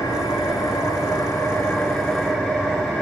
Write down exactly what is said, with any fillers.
(no speech)